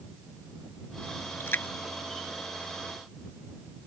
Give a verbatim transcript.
(no speech)